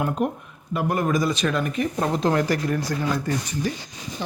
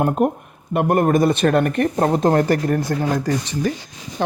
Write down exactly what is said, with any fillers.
మనకు డబ్బులు విడుదల చేయడానికి ప్రభుత్వం అయితే గ్రీన్ సిగ్నల్ అయితే ఇచ్చింది.